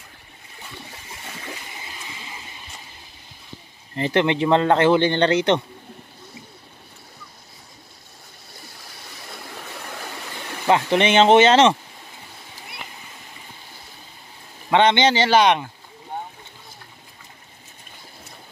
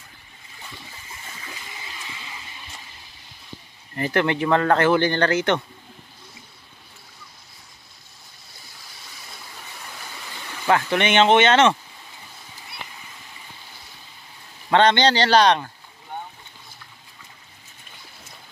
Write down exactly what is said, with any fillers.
Ito, medyo malalaki huli nila rito. Pa, tuloy nga kuya, ano? Marami yan, yan lang.